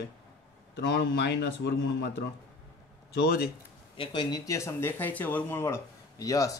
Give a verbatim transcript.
ત્રણ માઇનસ વર્ગમૂળમાં ત્રણ જોવો છે એ કોઈ નિત્યસમ દેખાય છે વર્ગમૂળવાળો? યસ,